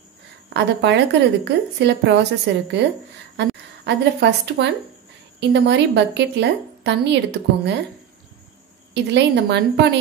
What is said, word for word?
அதை பழக்கிறதுக்கு சில ப்ராசஸ் இருக்குது. அந்த அதில் ஃபஸ்ட் ஒன், இந்த மாதிரி பக்கெட்டில் தண்ணி எடுத்துக்கோங்க. இதில் இந்த மண்பானை